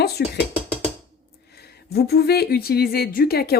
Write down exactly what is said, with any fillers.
sucré. Vous pouvez utiliser du cacao